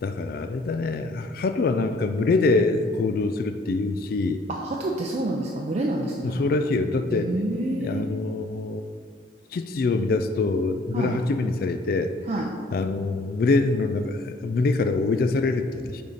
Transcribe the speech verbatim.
だからあれだね、鳩はなんか群れで行動するっていうあ、し、鳩ってそうなんですか？群れなんですね。そうらしいよ。だって、あへえ。の、秩序を乱すと村は八分にされて、い。はあの、群れの中、群れから追い出されるって言ったし。